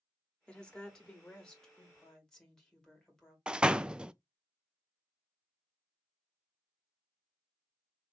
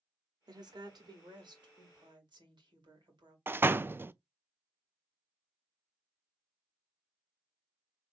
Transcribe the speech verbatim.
"It has got to be risked," replied Saint Hubert abruptly.